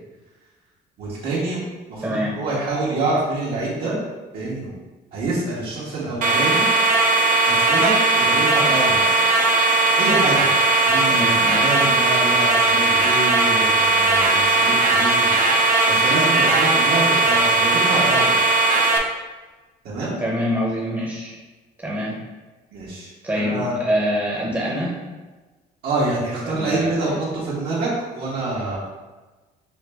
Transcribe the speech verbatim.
والتاني المفروض ان تمام. هو يحاول يعرف مين اللعيب ده، بانه هيسال الشخص الاولاني اسئله يجاوب عليها اي حاجه، مثلا مم. اللاعب ده بيلعب في نادي ايه، تمام. تمام عظيم، ماشي تمام. ماشي طيب انا آه أبدأ أنا اه يعني اختار لعيب ولا كده وحطه في دماغك وانا